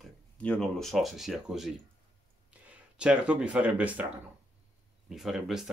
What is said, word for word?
Io non lo so se sia così. Certo mi farebbe strano, mi farebbe strano.